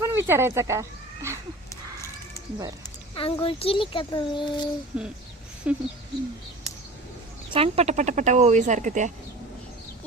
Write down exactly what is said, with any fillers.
पण विचारायचं का? बर आंघोळ केली का तुम्ही? सांग पटापटा पटा ओवी सारखं त्या